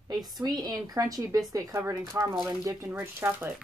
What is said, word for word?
A sweet and crunchy biscuit covered in caramel and dipped in rich chocolate.